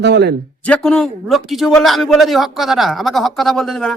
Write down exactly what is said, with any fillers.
বলেন যে কোনো লোক কিছু বললে আমি বলে দিই হক কথাটা, আমাকে হক কথা বলতে দেবে না।